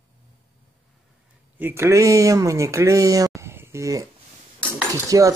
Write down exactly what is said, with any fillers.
И клеим, и не клеим, и пятят.